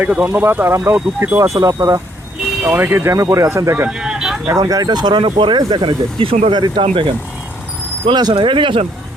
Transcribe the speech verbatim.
ধন্যবাদ। আর আমরাও দুঃখিত, আসলে আপনারা অনেকে জ্যামে পড়ে আছেন। দেখেন এখন গাড়িটা সরানোর পরে দেখেন যে কি সুন্দর গাড়ির টান, দেখেন। চলে আসেন, এদিকে আসেন।